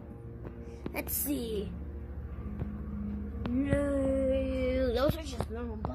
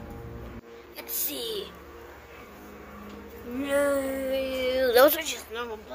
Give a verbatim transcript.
Let's see. No, those are just normal bugs.